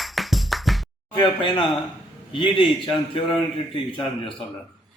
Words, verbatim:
పైన ఈడీ చాలా తీవ్రమైనటువంటి విచారణ చేస్తున్నారు.